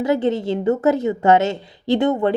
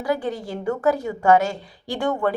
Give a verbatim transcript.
ಚಂದ್ರಗಿರಿ ಎಂದು ಕರೆಯುತ್ತಾರೆ. ಇದು